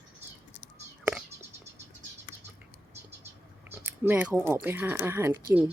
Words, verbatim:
แม่คงออกไปหาอาหารกิน